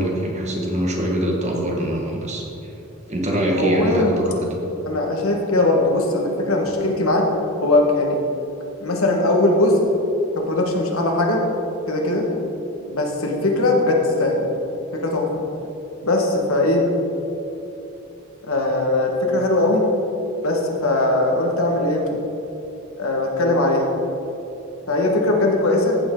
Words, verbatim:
حسيت إن هو شوية كده اتأفور منهم بس. أنت رأيك إيه هو يعني في انا الموضوع ده؟ انا شايف كده برضه. بص انا الفكره مشكلتي معاه هو يعني مثلا اول جزء البرودكشن مش اعلى حاجه كده كده، بس الفكره بجد تستاهل، فكره تحفه. بس فايه آه الفكره حلوه قوي، بس فقلت اعمل ايه، آه بتكلم عليها، فهي فكره بجد كويسه.